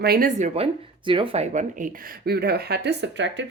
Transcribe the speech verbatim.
minus zero point zero five one eight. We would have had to subtract it